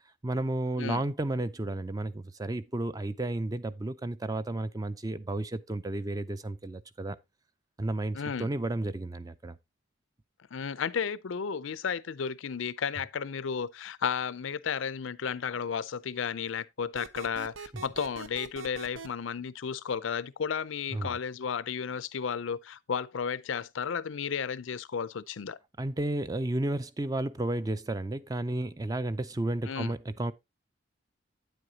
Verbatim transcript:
మనము హ్మ్. Long term అనేది చూడాలండి. మనకి సరే ఇప్పుడు అయితే అయింది డబ్బులు. కానీ తర్వాత మనకి మంచి భవిష్యత్తు ఉంటది. వేరే దేశంకెళ్ళొచ్చు కదా! అన్న మైండ్ హ్మ్. సెట్‌తోని ఇవ్వడం జరిగిందండి అక్కడ. హ్మ్. అంటే ఇప్పుడు వీసా అయితే దొరికింది. కానీ అక్కడ మీరు ఆహ్, మిగతా అరేంజ్‌మెంట్‌లు అంటే అక్కడ వసతి గాని, లేకపోతే అక్కడ మొత్తం డే టు డే లైఫ్ మనం అన్నీ చూసుకోవాలి కదా! అది కూడా మీ అవునండి. కాలేజ్ వా అంటే యూనివర్సిటీ వాళ్ళు, వాళ్ళు ప్రొవైడ్ చేస్తారా? లేకపోతే మీరే అరేంజ్ చేసుకోవాల్సొచ్చిందా? అంటే ఆహ్, యూనివర్సిటీ వాళ్ళు ప్రొవైడ్ జేస్తారండి. కానీ ఎలాగంటే స్టూడెంట్ హ్మ్. అకామ అకామ్